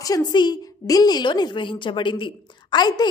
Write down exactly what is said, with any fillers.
Option C ఢిల్లీలో నిర్వహించబడింది. అయితే